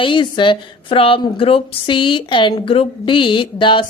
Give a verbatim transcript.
from Group C and Group D, the